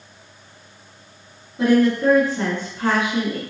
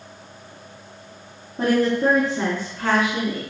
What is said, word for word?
But in the third sense, passion